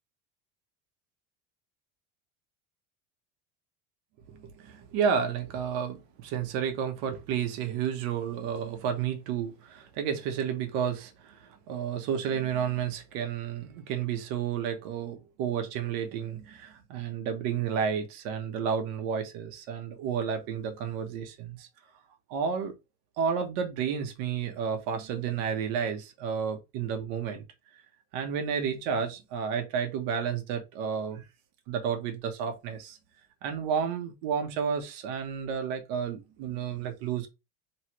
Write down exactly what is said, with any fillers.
Yeah, like uh, sensory comfort plays a huge role uh, for me too, like especially because uh, social environments can can be so like uh, overstimulating, and uh, bring lights and loud voices and overlapping the conversations, all all of that drains me uh, faster than I realize uh, in the moment. And when I recharge, uh, I try to balance that uh, that out with the softness and warm warm showers and uh, like uh, you know like loose